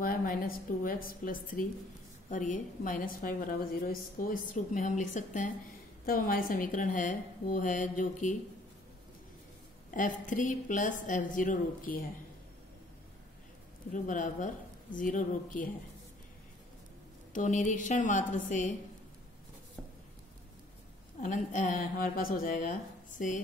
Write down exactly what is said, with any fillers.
y minus two x plus three और ये minus five बराबर जीरो, इसको इस रूप में हम लिख सकते हैं। तब हमारी समीकरण है वो है जो कि F three plus F zero रूप की है, जो बराबर जीरो रूप की है। तो निरीक्षण मात्र से अनंत हमारे पास हो जाएगा से